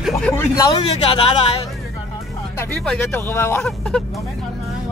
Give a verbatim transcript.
เราไม่มีการท้าทายแต่พี่เปิดกระจกทำไมวะเราไม่ท้าทาย